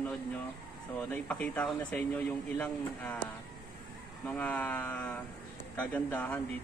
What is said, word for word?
Nod nyo. So naipakita ko na sa inyo yung ilang uh, mga kagandahan dito.